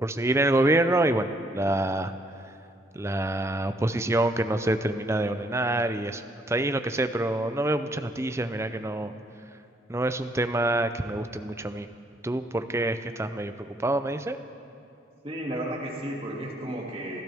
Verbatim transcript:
por seguir en el gobierno y bueno, la, la oposición que no se termina de ordenar y eso. Hasta ahí lo que sé, pero no veo muchas noticias, mira que no, no es un tema que me guste mucho a mí. ¿Tú por qué es que estás medio preocupado, me dices? Sí, la verdad que sí, porque es como que